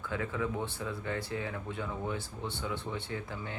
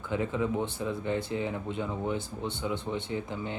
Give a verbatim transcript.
ખરેખર બહુ સરસ ગાય છે અને પૂજાનો વોઇસ બહુ સરસ હોય છે. તમે